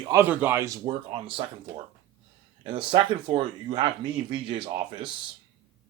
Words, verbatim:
The other guys work on the second floor. In the second floor, you have me and V J's office.